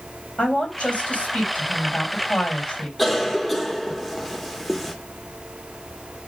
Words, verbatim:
I want just to speak to him about the choir tree.